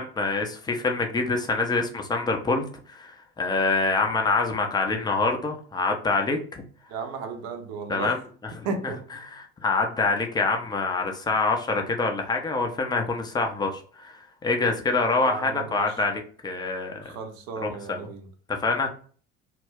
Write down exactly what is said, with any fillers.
بس في فيلم جديد لسه نازل اسمه ساندر بولت. آه يا عم انا عازمك عليه النهارده، هعدي عليك. يا عم حبيب قلبي تمام. والله. هعدي عليك يا عم على الساعة عشرة كده ولا حاجة، هو الفيلم هيكون الساعة حداشر. اجهز كده يا روح عم حالك وأعدي ماشي. عليك، آه نروح خلصانة، يلا سوا. بينا. اتفقنا.